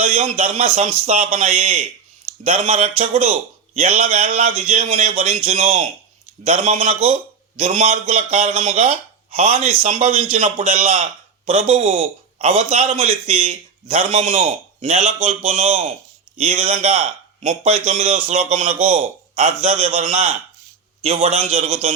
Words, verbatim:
కర్తవ్యం ధర్మ సంస్థాపనయే. ధర్మరక్షకుడు ఎల్లవేళలా విజయమునే వరించును. ధర్మమునకు దుర్మార్గుల కారణముగా హాని సంభవించినప్పుడెల్లా ప్రభువు అవతారములెత్తి ధర్మమును నెలకొల్పును. ఈ విధంగా ముప్పై తొమ్మిదవ శ్లోకమునకు అర్థ వివరణ ఇవ్వడం జరుగుతుంది.